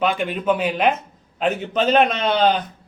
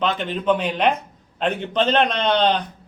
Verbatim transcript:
பார்க்க விருப்பமே இல்லை. அதுக்கு பதிலாக நான்